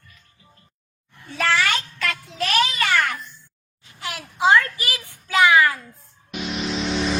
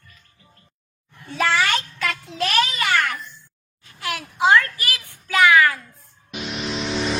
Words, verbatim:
like cattleyas and orchids plants.